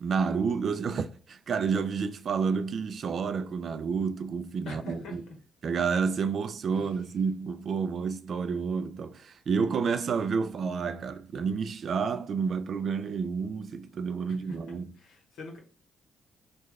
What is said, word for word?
Naruto, eu, eu- cara, eu já vi gente falando que chora com Naruto, com o final, assim, que a galera se emociona, assim, pô, pô, uma história e tal. E eu começo a ver eu falar, "Ah, cara, que anime chato, não vai pra lugar nenhum, isso aqui tá demorando demais." Você nunca,